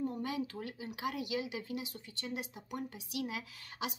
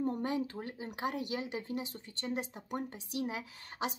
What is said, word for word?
momentul în care el devine suficient de stăpân pe sine, astfel